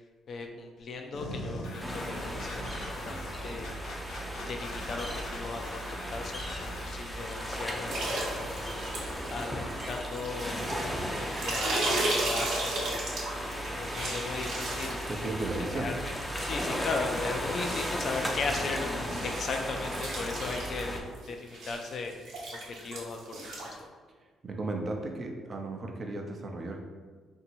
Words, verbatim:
eh, cumpliendo, que yo creo que tiene que ser importante delimitar objetivos a corto plazo, sí que sea arrancando es muy difícil. Sí, sí, claro, es muy difícil saber qué hacer exactamente, por eso hay que delimitarse objetivos a corto plazo. Me comentaste que a lo mejor querías desarrollar